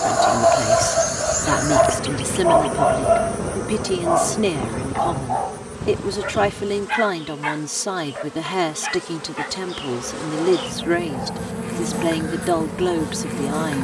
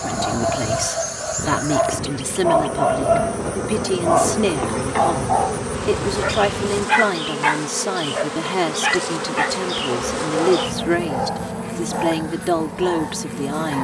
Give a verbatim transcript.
renting the place. That mixed and dissimilar public, pity and sneer in common. It was a trifle inclined on one side, with the hair sticking to the temples and the lids raised, displaying the dull globes of the eyes.